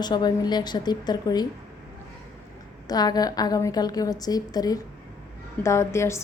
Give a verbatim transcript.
সবাই মিলে একসাথে ইফতার করি। তো আগা আগামীকালকে হচ্ছে ইফতারির দাওয়াত দিয়ে আসছি।